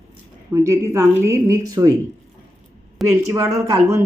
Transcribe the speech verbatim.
म्हणजे ती चांगली मिक्स होईल. वेलची पावडर कालवून